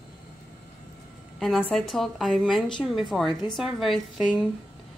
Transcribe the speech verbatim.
And as I told, I mentioned before, these are very thin